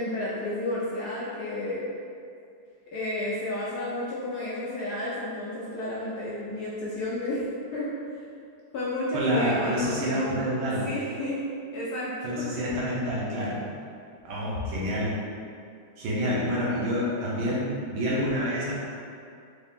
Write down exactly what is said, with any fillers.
emperatriz divorciada que eh, se basa mucho como en esas edades, entonces claramente mi obsesión fue mucho Con la, con la que, sociedad prenatal, sí, exacto. con la sociedad estamental, claro. Oh, genial, genial. Bueno, yo también vi alguna vez esas